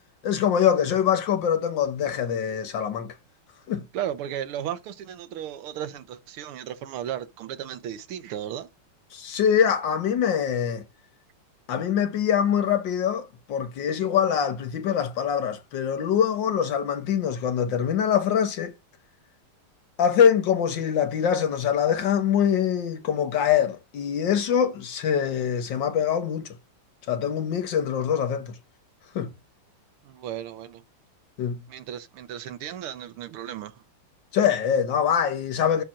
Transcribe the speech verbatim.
Es como yo, que soy vasco, pero tengo deje de Salamanca. Claro, porque los vascos tienen otro, otra acentuación y otra forma de hablar completamente distinta, ¿verdad? Sí, a, a mí me, a mí me pilla muy rápido porque es igual al principio de las palabras, pero luego los salmantinos cuando termina la frase hacen como si la tirasen, o sea, la dejan muy como caer y eso se, se me ha pegado mucho. O sea, tengo un mix entre los dos acentos. Bueno, bueno. Sí, Mientras, mientras se entienda, no, no hay problema. sí, no va, y saben